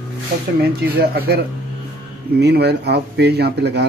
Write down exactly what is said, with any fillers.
सबसे मेन चीज़ है, अगर मीनवाइल आप पेज यहाँ पे लगा